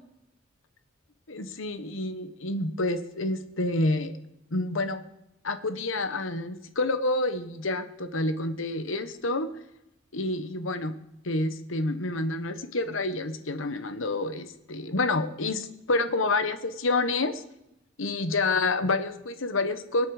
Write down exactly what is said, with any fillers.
Sí, y, y pues, este, mm, bueno, acudí a- al psicólogo y ya, total, le conté esto y, y bueno, este, me, me mandaron al psiquiatra y el psiquiatra me mandó, este, bueno, y s- fueron como varias sesiones y ya varios quizzes, varias cosas.